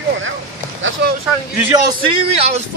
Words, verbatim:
That's what I was trying to get. Did y'all see me? I was